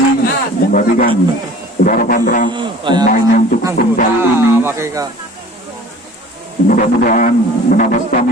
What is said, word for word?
Memperhatikan saudara Pandra, pemain yang cukup kembali ini mudah-mudahan menambah stamina.